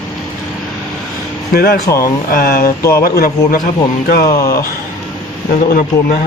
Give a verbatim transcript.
ในด้านของอ่าตัววัดอุณหภูมินะครับผมก็อุณหภูมินะ